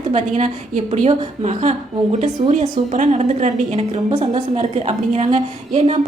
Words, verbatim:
பார்த்தீங்கன்னா எப்படியோ மகா உங்ககிட்ட சூர்யா சூப்பராக நடந்துக்கிறாருடி, எனக்கு ரொம்ப சந்தோஷமாக இருக்குது அப்படிங்கிறாங்க. ஏன்னா